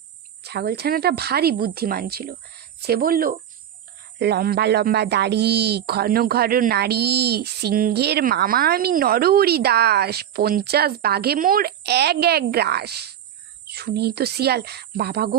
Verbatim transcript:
ছাগলছানাটা ভারী বুদ্ধিমান ছিল। সে বলল, লম্বা লম্বা দাড়ি, ঘন ঘন নাড়ি, সিংহের মামা আমি নরহরি দাস, পঞ্চাশ বাঘে মোর এক এক গ্রাস। শুনেই তো শিয়াল বাবা গো